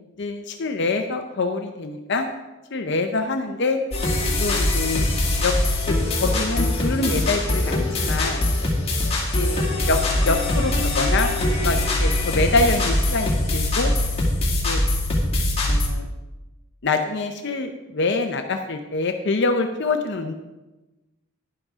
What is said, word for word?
이제 실내에서 겨울이 되니까 실내에서 하는데 또 이제 옆 거기는 줄은 매달리지 않지만 이제 옆 옆으로 가거나 막 이렇게 더 매달려 있는 시간이 길고 나중에 실외에 나갔을 때에 근력을 키워주는